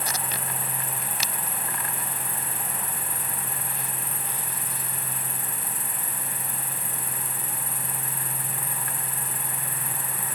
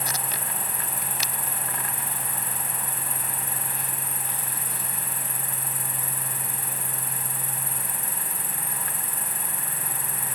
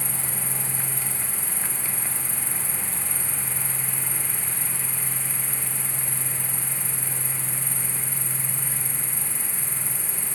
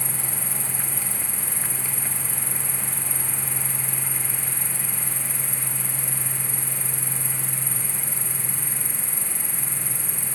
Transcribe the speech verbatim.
(no speech)